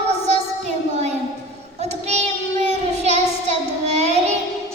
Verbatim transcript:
Заспіваємо, відкриємо миру, щастя, двері.